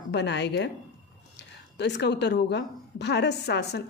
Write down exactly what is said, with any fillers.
बनाए गए? तो इसका उत्तर होगा भारत शासन